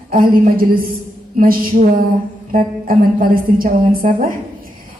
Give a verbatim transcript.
Ahli Majelis Masyuarat Aman Palestina Cawangan Sabah,